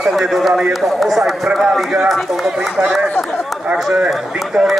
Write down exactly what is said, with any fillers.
Dodali, je to ozaj prvá liga v tomto prípade, takže Viktória